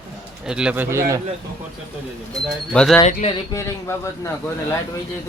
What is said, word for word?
એટલે પછી બધા એટલે રિપેરિંગ બાબતના કોઈને લાઈટ વહી જાય